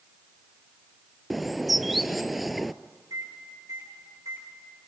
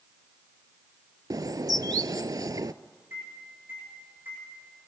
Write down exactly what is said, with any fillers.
(no speech)